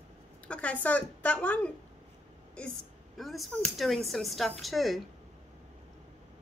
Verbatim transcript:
Okay, so that one is, oh, this one's doing some stuff too.